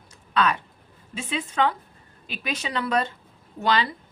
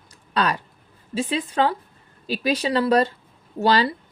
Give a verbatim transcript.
r. This is from equation number one